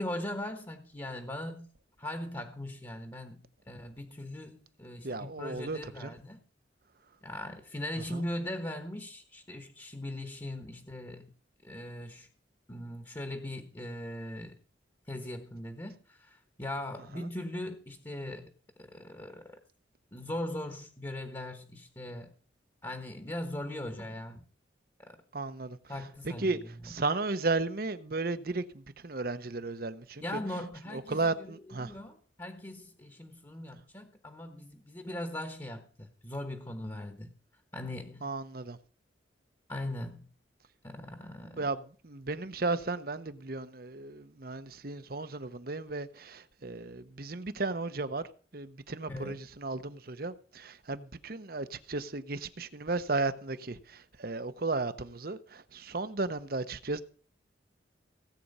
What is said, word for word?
Bir hoca var sanki yani bana harbi takmış yani ben e, bir türlü e, işte Ya bir o proje oluyor ödev tabii canım. verdi. Yani final Hı için hı. bir ödev vermiş işte üç kişi birleşin işte e, ş- m, şöyle bir e, tez yapın dedi. Ya Hı bir hı. türlü işte e, zor zor görevler işte hani biraz zorluyor hoca ya. E, Anladım. Taktı sanki Peki beni. sana özel mi böyle direkt bütün öğrencilere özel mi? Ya Çünkü nor- şimdi okul herkese hayatın Heh, görevliyor. Herkes e, şimdi sunum yapacak ama biz, bize biraz daha şey yaptı. Zor bir konu verdi. Hani anladım. aynen. Ee, Ya benim şahsen ben de biliyorsun e, mühendisliğin son sınıfındayım ve e, bizim bir tane hoca var. E, bitirme evet. projesini aldığımız hoca. Yani bütün açıkçası geçmiş üniversite hayatındaki e, okul hayatımızı son dönemde açıkçası